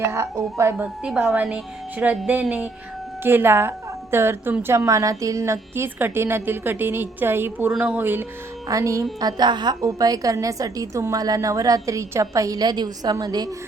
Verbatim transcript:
हा उपाय भक्तिभावाने श्रद्धेने केला तर तुमच्या मनातील नक्कीच कठीणातील कठीण इच्छाही पूर्ण होईल। आणि आता हा उपाय करण्यासाठी तुम्हाला नवरात्रीच्या पहिल्या दिवसामध्ये